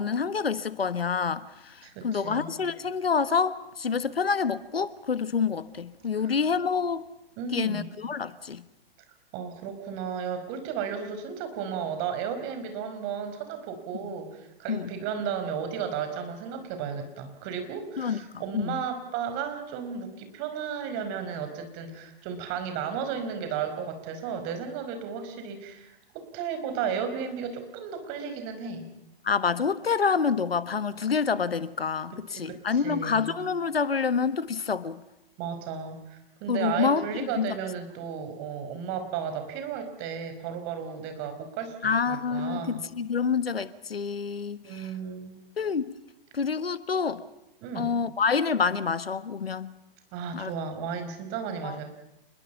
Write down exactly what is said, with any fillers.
는 한계가 있을 거 아니야. 그럼 너가 그지. 한식을 챙겨와서 집에서 편하게 먹고 그래도 좋은 것 같아. 요리해 먹기에는 음. 그게 훨 낫지. 아, 그렇구나. 야, 꿀팁 알려줘서 진짜 고마워. 나 에어비앤비도 한번 응. 찾아보고 가격 응. 비교한 다음에 어디가 나을지 한번 생각해 봐야겠다. 그리고 그러니까. 응. 엄마, 아빠가 좀 묵기 편하려면은 어쨌든 좀 방이 나눠져 있는 게 나을 것 같아서 내 생각에도 확실히 호텔보다 에어비앤비가 조금 더 끌리기는 해. 아, 맞아. 호텔을 하면 너가 방을 두 개를 잡아야 되니까. 그치, 그치? 아니면 가족 그치. 룸을 잡으려면 또 비싸고. 맞아. 그 근데 로마 아예 호텔이 분리가 진짜 비싸. 되면은 또, 어, 엄마 아빠가 나 필요할 때 바로바로 내가 못 갈 수도 있을 아, 거야. 그치. 그런 문제가 있지. 음, 음. 그리고 또, 어, 음. 와인을 많이 마셔, 오면. 아, 알았지? 좋아. 와인 진짜 많이 어. 마셔.